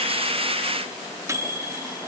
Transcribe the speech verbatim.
(no speech)